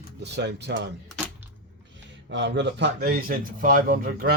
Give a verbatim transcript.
at the same time. I'm going to pack these into five hundred grams.